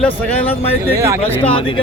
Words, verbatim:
सगळ्यांनाच माहिती आहे की भ्रष्ट अधिकारी